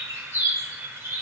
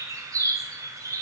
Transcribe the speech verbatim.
(no speech)